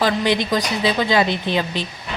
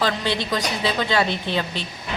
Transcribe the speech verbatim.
और मेरी कोशिश देखो जारी थी अब भी।